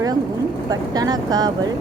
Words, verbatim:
வழங்கும் பட்டண காவல்